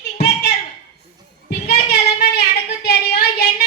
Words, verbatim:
திங்கட்கிழமை திங்கட்கிழமை எனக்கு தெரியும் என்ன